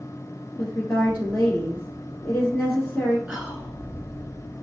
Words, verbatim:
With regard to ladies, it is necessary... Oh.